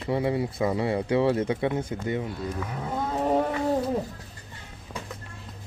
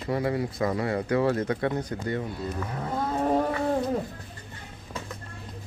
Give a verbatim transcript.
ਪਸ਼ੂਆਂ ਦਾ ਵੀ ਨੁਕਸਾਨ ਹੋਇਆ ਤੇ ਉਹ ਅਜੇ ਤੱਕ ਨਹੀਂ ਸਿੱਧੇ ਹੁੰਦੇ।